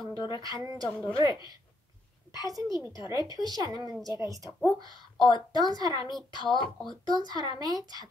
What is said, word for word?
정도를 가는 정도를 팔 센티미터를 표시하는 문제가 있었고 어떤 사람이 더 어떤 사람의 자동